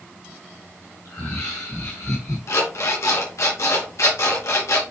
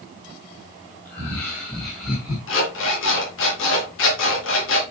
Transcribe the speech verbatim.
(no speech)